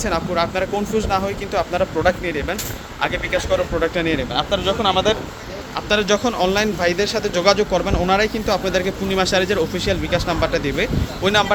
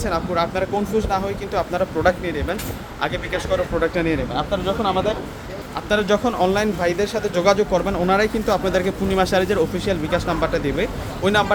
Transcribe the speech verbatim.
আপুরা আপনারা কনফিউজ না হয়ে কিন্তু আপনারা প্রোডাক্ট নিয়ে নেবেন, আগে বিকাশ করে প্রোডাক্টটা নিয়ে নেবেন। আপনারা যখন আমাদের আপনারা যখন অনলাইন ভাইদের সাথে যোগাযোগ করবেন, ওনারাই কিন্তু আপনাদেরকে পূর্ণিমা শাড়িজের অফিসিয়াল বিকাশ নাম্বারটা দেবে, ওই নাম্বার